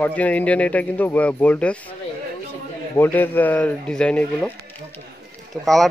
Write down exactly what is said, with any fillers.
Original Indian, এটা কিন্তু voltage voltage design এগুলো। তো কালার